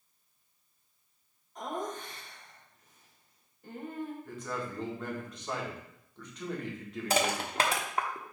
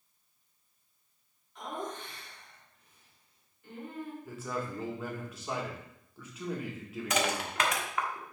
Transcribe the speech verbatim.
Oh. Mm. It's as the old men have decided. There's too many of you giving away.